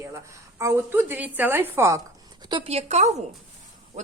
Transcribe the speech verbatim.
А от тут, дивіться, лайфхак. Хто п'є каву,